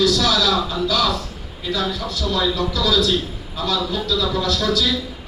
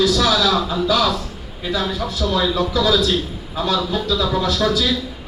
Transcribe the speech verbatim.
ইশারা আন্দাজ এটা আমি সবসময় লক্ষ্য করেছি। আমার মুগ্ধতা প্রকাশ করছি।